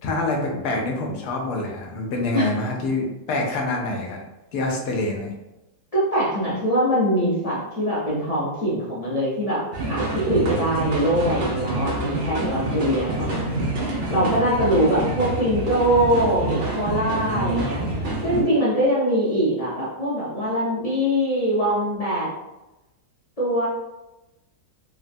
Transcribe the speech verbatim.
ถ้าอะไรแปลกๆนี่ผมชอบหมดเลยฮะมันเป็นยังไงมาที่แปลกขนาดไหนครับที่ออสเตรเลียเนี่ยก็แปลกขนาดที่ว่ามันมีสัตว์ที่แบบเป็นท้องถิ่นของมันเลยที่แบบหาที่อื่นไม่ได้ในโลกใบนี้แล้วอ่ะมีแค่ที่ออสเตรเลียเท่านั้นเราก็น่าจะรู้แบบพวกฟิงโก้หมีโคอาล่าอย่างเงี้ยซึ่งจริงๆมันก็ยังมีอีกอ่ะแบบพวกแบบวาลันบี้วอมแบทตัว